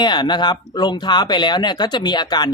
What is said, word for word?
เนี่ยนะครับลงเท้าไปแล้วเนี่ยก็จะมีอาการ